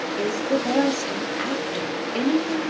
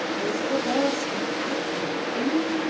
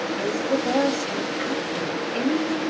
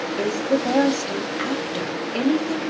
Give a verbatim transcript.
is the person actor in